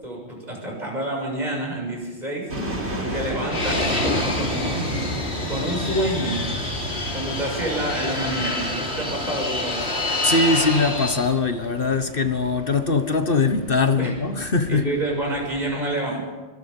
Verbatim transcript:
so, hasta tarde de la mañana, el dieciséis, te levantas con un sueño cuando te haces la, en la mañana. ¿Te ha pasado? Sí, sí me ha pasado y la verdad es que no, trato, trato de evitarlo, ¿no? Y tú dices, bueno, aquí ya no me levanto.